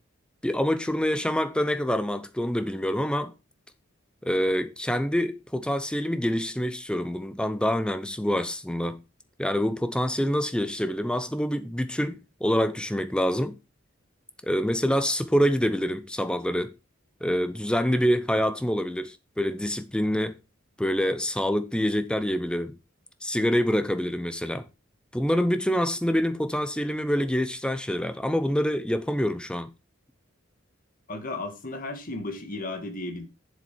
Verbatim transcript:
Bir amaç uğruna yaşamak da ne kadar mantıklı onu da bilmiyorum ama e, kendi potansiyelimi geliştirmek istiyorum. Bundan daha önemlisi bu aslında. Yani bu potansiyeli nasıl geliştirebilirim? Aslında bu bir bütün olarak düşünmek lazım. E, mesela spora gidebilirim sabahları. E, düzenli bir hayatım olabilir. Böyle disiplinli, böyle sağlıklı yiyecekler yiyebilirim. Sigarayı bırakabilirim mesela. Bunların bütün aslında benim potansiyelimi böyle geliştiren şeyler. Ama bunları yapamıyorum şu an. Aga aslında her şeyin başı irade diye bir